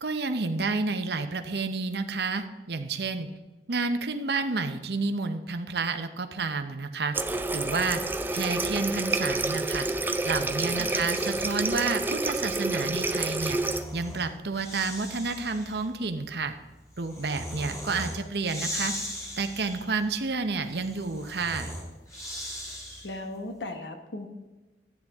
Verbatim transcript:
ก็ยังเห็นได้ในหลายประเพณีนะคะ อย่างเช่นงานขึ้นบ้านใหม่ที่นิมนต์ทั้งพระแล้วก็พราหมณ์อะนะคะหรือว่าแห่เทียนพรรษานะคะเหล่านี้นะคะสะท้อนว่าพุทธศาสนาในไทยเนี่ยยังปรับตัวตามวัฒนธรรมท้องถิ่นค่ะรูปแบบเนี่ยก็อาจจะเปลี่ยนนะคะแต่แก่นความเชื่อเนี่ยยังอยู่ค่ะแล้วแต่ละภูมิ